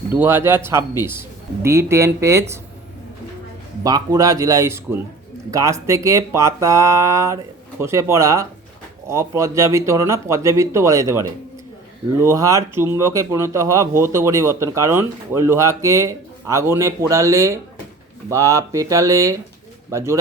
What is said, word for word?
দু হাজার ছাব্বিশ ডি টেন পেজ বাঁকুড়া জেলা স্কুল। গাছ থেকে পাতার খসে পড়া অপর্যাবৃত্ত হলো না পর্যাবৃত্ত বলা যেতে পারে। লোহার চুম্বকে পরিণত হওয়া ভৌত পরিবর্তন, কারণ ওই লোহাকে আগুনে পোড়ালে বা পেটালে বা জোরে